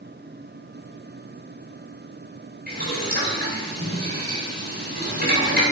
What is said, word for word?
(no speech)